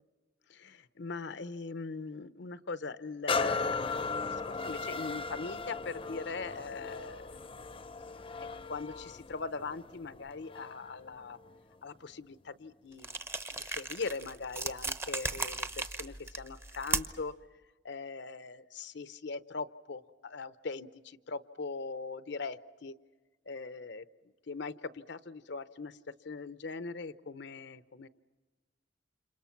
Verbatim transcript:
Ma, ehm, una cosa, il scusami, ceh in famiglia per dire, ehm, ecco quando ci si trova davanti magari a alla alla possibilità di di di ferire magari anche le le persone che si hanno accanto, ehm, se si è troppo a autentici, troppo diretti, ehm, ti è mai capitato di trovarti in una situazione del genere e come come